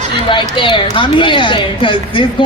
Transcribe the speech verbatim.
You right there. I'm right here because it's going